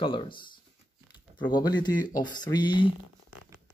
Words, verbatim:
colors. Probability of three